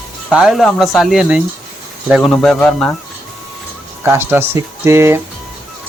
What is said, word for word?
তাহলে আমরা চালিয়ে নেই, এটা কোনো ব্যাপার না। কাজটা শিখতে